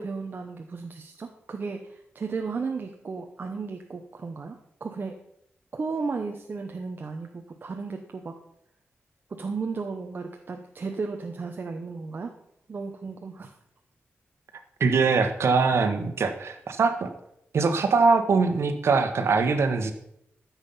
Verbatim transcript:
배운다는 게 무슨 뜻이죠? 그게 제대로 하는 게 있고 아닌 게 있고 그런가요? 그거 그냥 코어만 있으면 되는 게 아니고 뭐 다른 게 또 막 뭐 전문적으로 뭔가 이렇게 딱 제대로 된 자세가 있는 건가요? 너무 궁금한. 그게 약간, 이렇게 하, 계속 하다 보니까 약간 알게 되는